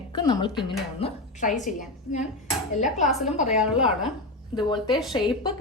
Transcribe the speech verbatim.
ഒക്കെ നമ്മൾക്ക് ഇങ്ങനെ ഒന്ന് ട്രൈ ചെയ്യാൻ ഞാൻ എല്ലാ ക്ലാസ്സിലും പറയാനുള്ളതാണ്. ഇതുപോലത്തെ ഷേപ്പ്